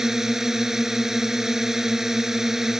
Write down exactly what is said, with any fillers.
(no speech)